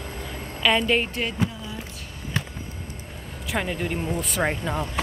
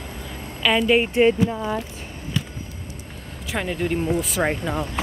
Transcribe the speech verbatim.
And they did not... I'm trying to do the moves right now.